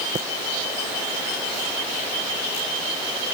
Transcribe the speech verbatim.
(no speech)